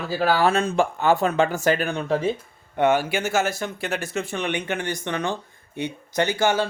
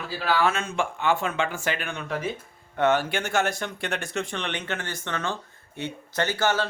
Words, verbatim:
మనకి ఇక్కడ on and of and button side అనేది ఉంటుంది. ఇంకెందుకు ఆలస్యం, కింద డిస్క్రిప్షన్లో లింక్ అనేది ఇస్తున్నాను. ఈ చలికాలం